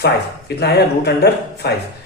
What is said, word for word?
Five, कितना आया root under five.